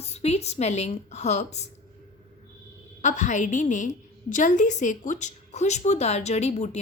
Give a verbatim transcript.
Sweet smelling herbs. अब Heidi ने जल्दी से कुछ खुशबूदार जड़ी बूटियां